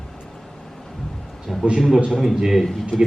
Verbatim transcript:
자, 보시는 것처럼 이제 이쪽에